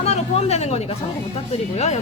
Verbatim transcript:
하나로 포함되는 거니까 참고 부탁드리고요.